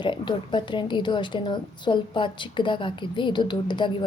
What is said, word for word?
ದೊಡ್ಡ ಪಾತ್ರೆ ಅಂತ ಇದು ಅಷ್ಟೇ ನಾವು ಸ್ವಲ್ಪ ಚಿಕ್ಕದಾಗಿ ಹಾಕಿದ್ವಿ, ಇದು ದೊಡ್ಡದಾಗಿ